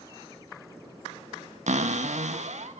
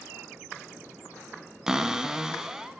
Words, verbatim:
(no speech)